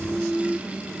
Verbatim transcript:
(no speech)